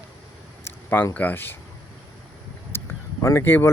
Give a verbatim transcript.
পাঙ্গাস। অনেকেই বলে